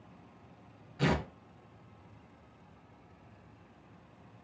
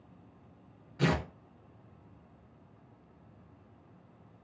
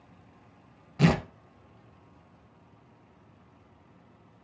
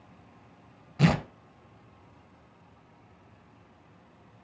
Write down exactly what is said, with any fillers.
(no speech)